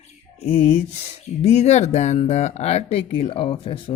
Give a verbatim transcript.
is bigger than the article of association.